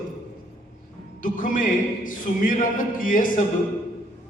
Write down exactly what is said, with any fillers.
दुख में सुमिरन किए सब,